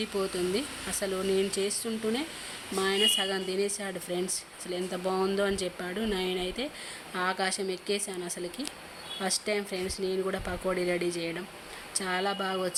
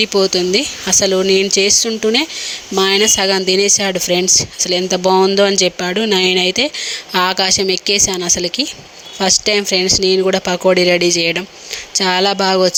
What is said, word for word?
అయిపోతుంది. అసలు నేను చేస్తుంటూనే మా ఆయన సగం తినేసాడు ఫ్రెండ్స్. అసలు ఎంత బాగుందో అని చెప్పాడు. నేనైతే ఆకాశం ఎక్కేసాను అసలుకి. ఫస్ట్ టైం ఫ్రెండ్స్ నేను కూడా పకోడీ రెడీ చేయడం. చాలా బాగా